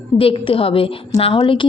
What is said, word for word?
দেখতে হবে, না হলে কি